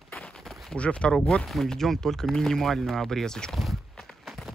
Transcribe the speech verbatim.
Уже второй год мы ведем только минимальную обрезочку.